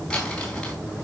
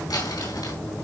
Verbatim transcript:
(no speech)